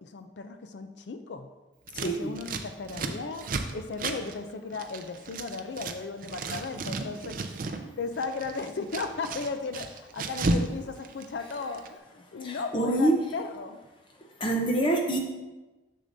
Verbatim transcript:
Son perros que son chicos. Sí. Uno nunca esperaría ese ruido. Yo pensé que era el vecino de arriba, yo vivo en un departamento, entonces pensaba que era el vecino de arriba. Acá en el piso se escucha todo. Y no, Oye, Andrea, y